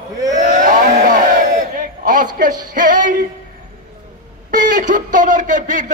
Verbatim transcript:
আমরা আজকে সেই বীর যোদ্ধাদেরকে বীর